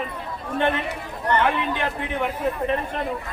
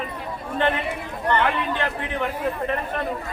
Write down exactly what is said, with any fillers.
ఉన్నది. All India PD workers federation